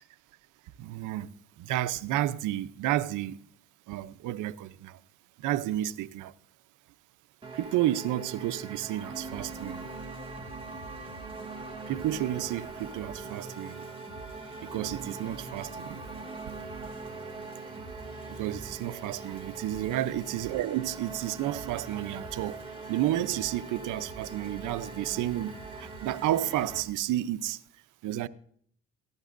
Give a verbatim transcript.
Mm, that's that's the that's the um, what do I call it now? That's the mistake now. Crypto is not supposed to be seen as fast money. People shouldn't see crypto as fast money because it is not fast money. Because it is not fast money. It is rather it is it's, it is not fast money at all. The moment you see crypto as fast money, that's the same that how fast you see it. There's like